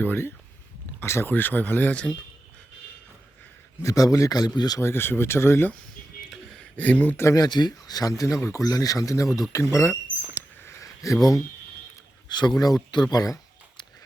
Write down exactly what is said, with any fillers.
বাড়ি আশা করি সবাই ভালোই আছেন। দীপাবলি কালী পুজো সবাইকে শুভেচ্ছা রইল। এই মুহূর্তে আমি আছি শান্তিনগর, কল্যাণী শান্তিনগর দক্ষিণ পাড়া এবং সগুনা উত্তর পাড়া।